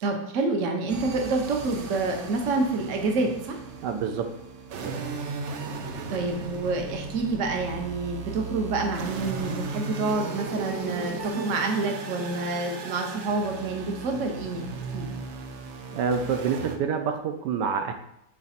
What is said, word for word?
طب حلو، يعني أنت تقدر تخرج آه، مثلًا في الأجازات صح؟ آه بالضبط. طيب واحكِ لي بقى يعني بتخرج بقى مع مين؟ بتحب تقعد مثلًا تخرج مع أهلك والّا مع صحابك، يعني بتفضّل إيه؟ احكِ لي. آآ ب بنسبة كبيرة باخرج مع أهلي.